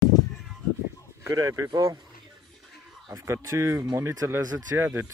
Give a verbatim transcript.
Good day people, I've got two monitor lizards here. They're